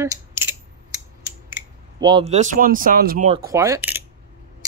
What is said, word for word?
While this one sounds more quiet,